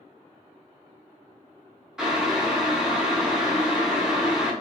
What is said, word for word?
(no speech)